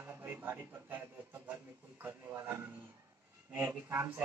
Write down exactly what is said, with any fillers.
बड़ी भारी पड़ता है दोस्तों, घर में कोई करने वाला नहीं है। मैं अभी काम से